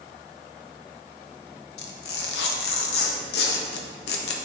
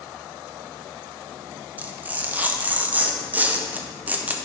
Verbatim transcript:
(no speech)